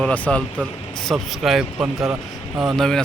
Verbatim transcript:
असाल तर सबस्क्राईब पण करा. नवीन